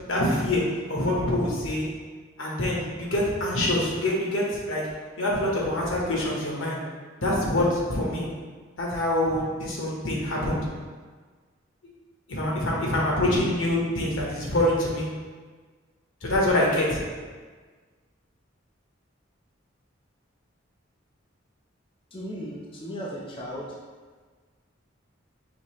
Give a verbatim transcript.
that fear of what people will say, and then you get anxious. You get you get like you have a lot of unanswered questions in your mind. That's what for me. That's how this whole thing happened. If I'm if I'm if I'm approaching new things that is foreign to me, so that's what I get. To me, to me as a child,